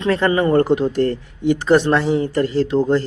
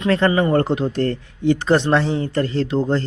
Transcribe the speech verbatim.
एकमेकांना ओळखत होते. इतकंच नाही तर हे दोघंही